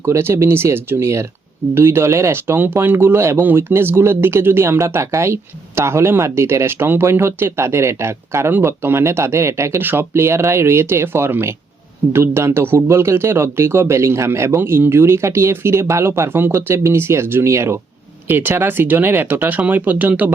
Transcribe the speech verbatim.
করেছে Vinicius junior. দুই দলের স্ট্রং পয়েন্টগুলো এবং উইকনেসগুলোর দিকে যদি আমরা তাকাই তাহলে মাদ্রিদের স্ট্রং পয়েন্ট হচ্ছে তাদের অ্যাটাক, কারণ বর্তমানে তাদের অ্যাটাকের সব প্লেয়াররাই রয়েছে ফর্মে। দুর্দান্ত ফুটবল খেলছে রদ্রিগো, বেলিংহাম এবং ইনজুরি কাটিয়ে ফিরে ভালো পারফর্ম করছে ভিনিসিয়াস জুনিয়রও। এছাড়া সিজনের এতটা সময় পর্যন্ত